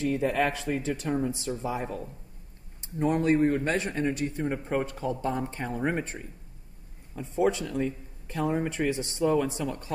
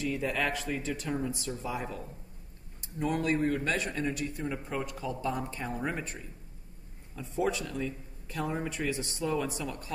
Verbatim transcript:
that actually determines survival. Normally, we would measure energy through an approach called bomb calorimetry. Unfortunately, calorimetry is a slow and somewhat